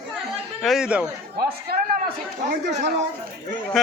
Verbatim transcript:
এই দাও